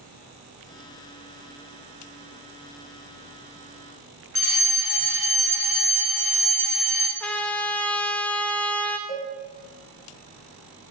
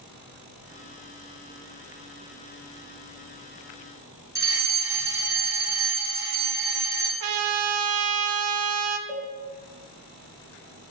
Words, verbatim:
(no speech)